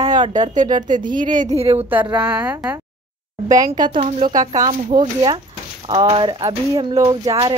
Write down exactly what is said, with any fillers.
है और डरते डरते धीरे धीरे उतर रहा है। बैंक का तो हम लोग का काम हो गया और अभी हम लोग जा रहे